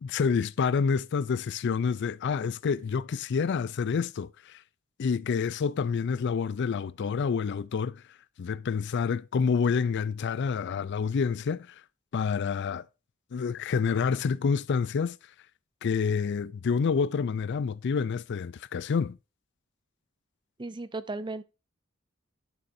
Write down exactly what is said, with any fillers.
se disparan estas decisiones de, ah, es que yo quisiera hacer esto, y que eso también es labor de la autora o el autor de pensar cómo voy a enganchar a, a la audiencia para eh, generar circunstancias que de una u otra manera motiven esta identificación. Sí, sí, totalmente.